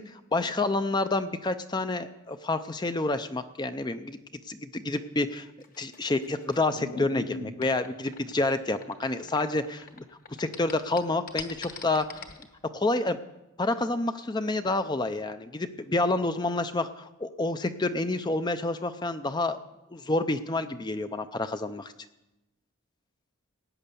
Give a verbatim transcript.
başka alanlardan birkaç tane farklı şeyle uğraşmak, yani ne bileyim gidip, gidip bir şey gıda sektörüne girmek veya gidip bir ticaret yapmak. Hani sadece bu sektörde kalmamak bence çok daha kolay. Para kazanmak istiyorsan bence daha kolay yani. Gidip bir alanda uzmanlaşmak, o, o sektörün en iyisi olmaya çalışmak falan daha zor bir ihtimal gibi geliyor bana para kazanmak için.